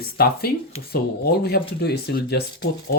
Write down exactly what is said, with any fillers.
stuffing. So all we have to do is we'll just put all